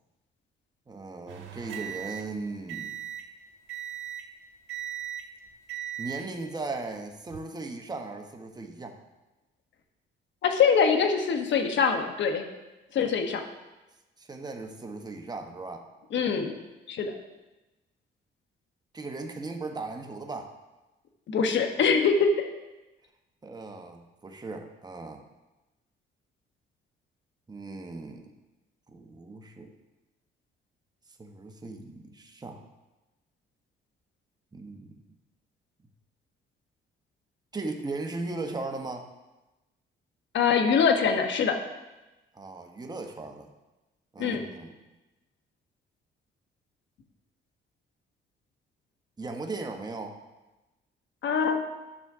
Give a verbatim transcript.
呃，这个人年龄在四十岁以上还是四十岁以下？他现在应该是四十岁以上了，对，四十岁以上。现在是四十岁以上是吧？嗯，是的，这个人肯定不是打篮球的吧？不是，呃，不是，啊，嗯，不是，四十岁以上，嗯，这个人是娱乐圈儿的吗？呃，娱乐圈的，是的，啊，娱乐圈儿的，嗯，嗯，演过电影没有？啊。